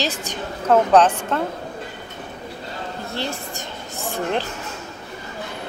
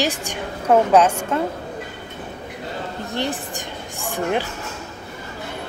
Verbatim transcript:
Есть колбаска, есть сыр.